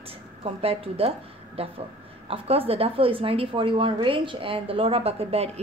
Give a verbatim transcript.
compared to the duffel. Of course, the duffel is ninety forty-one range and the Lora bucket bed